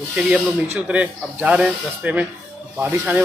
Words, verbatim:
उसके लिए हम लोग नीचे उतरे, अब जा रहे हैं। रास्ते में बारिश आने